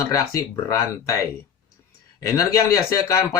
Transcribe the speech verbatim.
reaksi berantai. Energi yang dihasilkan pada